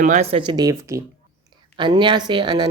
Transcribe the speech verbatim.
माँ सच देव की। अन्या से अनन्या